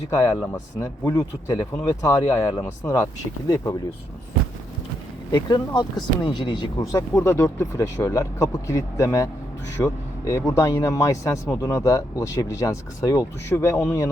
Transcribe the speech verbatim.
müzik ayarlamasını, Bluetooth telefonu ve tarihi ayarlamasını rahat bir şekilde yapabiliyorsunuz. Ekranın alt kısmını inceleyecek olursak burada dörtlü flaşörler, kapı kilitleme tuşu, buradan yine MySense moduna da ulaşabileceğiniz kısa yol tuşu ve onun yanında